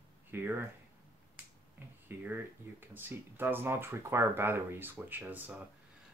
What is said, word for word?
here, here you can see it does not require batteries, which is uh,